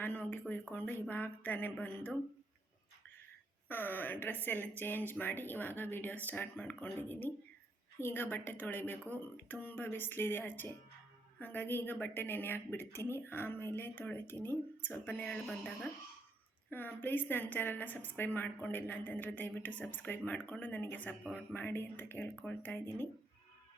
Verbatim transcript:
ನಾನು ಹೋಗಿ ಕುಯ್ಕೊಂಡು ಇವಾಗ ತಾನೇ ಬಂದು ಡ್ರೆಸ್ ಎಲ್ಲ ಚೇಂಜ್ ಮಾಡಿ ಇವಾಗ ವಿಡಿಯೋ ಸ್ಟಾರ್ಟ್ ಮಾಡ್ಕೊಂಡಿದ್ದೀನಿ. ಈಗ ಬಟ್ಟೆ ತೊಳಿಬೇಕು, ತುಂಬ ಬಿಸಿಲಿದೆ ಆಚೆ, ಹಾಗಾಗಿ ಈಗ ಬಟ್ಟೆ ನೆನೆ ಹಾಕ್ಬಿಡ್ತೀನಿ, ಆಮೇಲೆ ತೊಳಿತೀನಿ ಸ್ವಲ್ಪ ನೆರಳು ಬಂದಾಗ. ಪ್ಲೀಸ್ ನನ್ನ ಚಾನಲ್ನ ಸಬ್ಸ್ಕ್ರೈಬ್ ಮಾಡ್ಕೊಂಡಿಲ್ಲ ಅಂತಂದರೆ ದಯವಿಟ್ಟು ಸಬ್ಸ್ಕ್ರೈಬ್ ಮಾಡಿಕೊಂಡು ನನಗೆ ಸಪೋರ್ಟ್ ಮಾಡಿ ಅಂತ ಕೇಳ್ಕೊಳ್ತಾ ಇದ್ದೀನಿ.